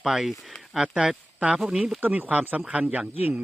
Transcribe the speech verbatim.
ไปแต่ตาพวกนี้ก็มีความสำคัญอย่างยิ่ง